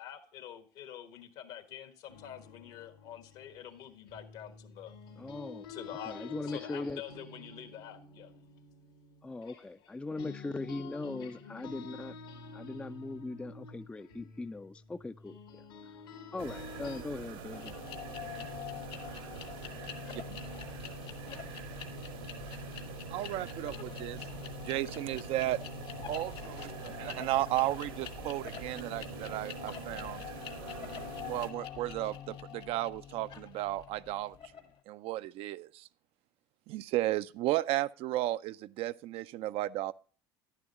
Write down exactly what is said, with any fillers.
app, it'll it'll when you come back in. Sometimes when you're on stage, it'll move you back down to the oh to the audience. I just want to make so sure the app does it when you leave the app. Yeah. Oh, okay. I just want to make sure he knows I did not I did not move you down. Okay, great. He he knows. Okay, cool. Yeah. All right. Uh, go ahead, baby. Yeah. I'll wrap it up with this, Jason. Is that ultimately, and I'll, I'll read this quote again that I that I, I found. Well, where, where the, the the guy was talking about idolatry and what it is. He says, "What, after all, is the definition of idolatry?